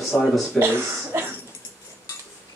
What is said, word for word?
cyberspace